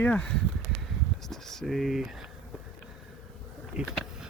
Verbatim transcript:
here just to see if